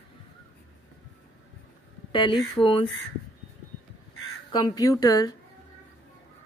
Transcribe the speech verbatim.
telephones, computer,